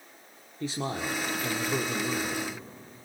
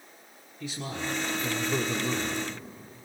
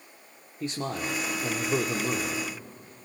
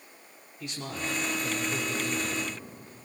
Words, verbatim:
He smiled and heard the room.